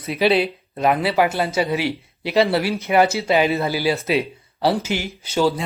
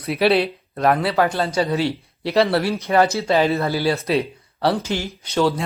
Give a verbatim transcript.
दुसरीकडे रांगणे पाटलांच्या घरी एका नवीन खेळाची तयारी झालेली असते. अंगठी शोधण्यात